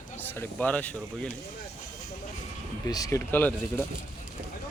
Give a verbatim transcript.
साडे बाराशे रुपये गेले. बिस्किट कलर आहे तिकडं.